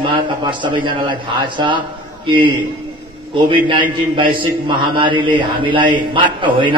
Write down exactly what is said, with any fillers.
तपाईं सबैजनालाई थाहा छ कि कोभिड नाइन्टीन वैश्विक महामारीले हामीलाई मात्र होइन